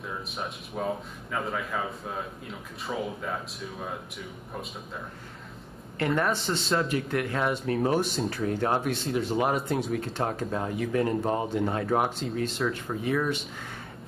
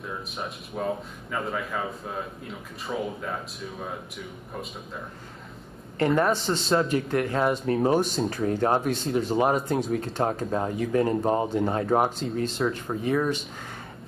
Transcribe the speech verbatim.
there and such as well, now that I have uh, you know, control of that to, uh, to post up there. And that's the subject that has me most intrigued. Obviously, there's a lot of things we could talk about. You've been involved in hydroxy research for years.